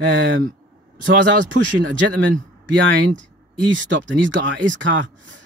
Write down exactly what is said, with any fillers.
Um, so as I was pushing, a gentleman behind, he stopped and he's got out his car